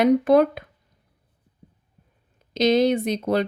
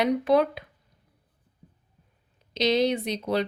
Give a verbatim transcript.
N port A is equal